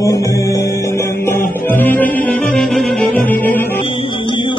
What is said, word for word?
Amen.